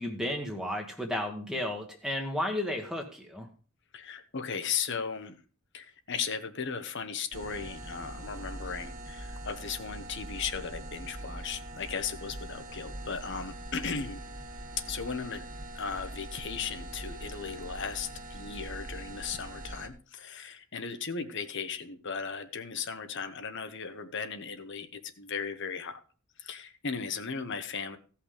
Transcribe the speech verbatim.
you binge watch without guilt, and why do they hook you? Okay, so actually, I have a bit of a funny story uh, I'm remembering of this one T V show that I binge watched. I guess it was without guilt, but um, so I went on a uh, vacation to Italy last year during the summertime, and it was a two week vacation. But uh, during the summertime, I don't know if you've ever been in Italy. It's very very hot. Anyways, I'm there with my family.